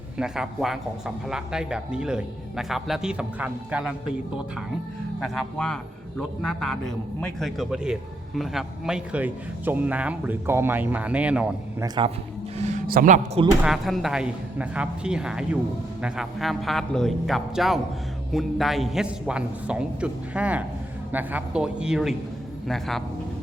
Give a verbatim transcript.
นะครับวางของสัมภาระได้แบบนี้เลยนะครับและที่สำคัญการันตีตัวถังนะครับว่ารถหน้าตาเดิมไม่เคยเกิดอุบัติเหตุนะครับไม่เคยจมน้ำหรือกอไมมาแน่นอนนะครับสำหรับคุณลูกค้าท่านใดนะครับที่หาอยู่นะครับห้ามพลาดเลยกับเจ้า Hyundai เอช วัน สองจุดห้า นะครับตัว อี ริค นะครับ